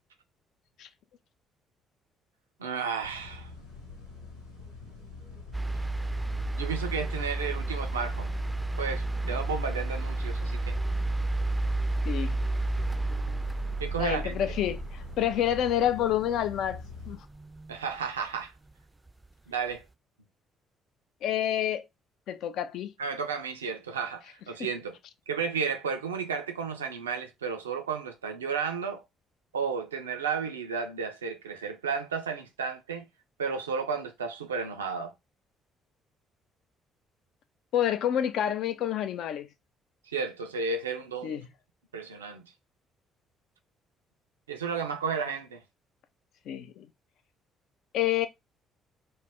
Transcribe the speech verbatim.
Ah. Yo pienso que es tener el último smartphone. Pues ya nos bombardean anuncios, así que... Sí. ¿Qué coge la gente? Prefiere, prefiere tener el volumen al max. Dale. Eh, te toca a ti. Ah, me toca a mí, cierto. Lo siento. ¿Qué prefieres? ¿Poder comunicarte con los animales, pero solo cuando estás llorando? ¿O tener la habilidad de hacer crecer plantas al instante, pero solo cuando estás súper enojado? Poder comunicarme con los animales. Cierto, se debe ser un don sí. impresionante. Eso es lo que más coge la gente. Sí. Eh,